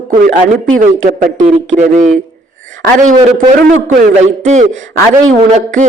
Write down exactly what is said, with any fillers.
அனுப்பி வைக்கப்பட்டிருக்கிறது. அதை ஒரு பொருளுக்குள் வைத்து அதை உனக்கு